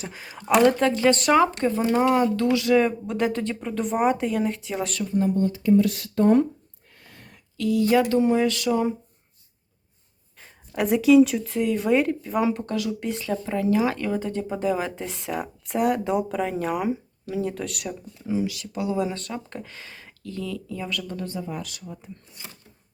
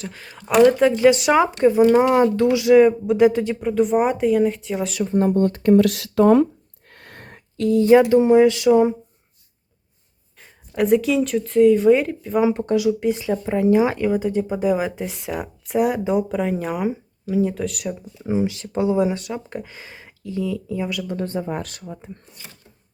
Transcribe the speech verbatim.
Але так для шапки вона дуже буде тоді продувати. Я не хотіла, щоб вона була таким решетом. І я думаю, що закінчу цей виріб і вам покажу після прання. І ви тоді подивитеся. Це до прання. Мені тут ще, ще половина шапки. І я вже буду завершувати.